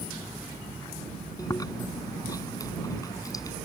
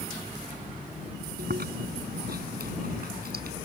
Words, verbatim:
(no speech)